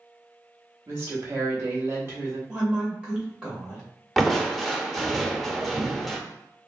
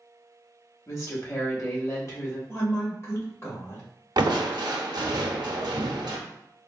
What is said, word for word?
Mister Paraday lent her the— Why, my good God!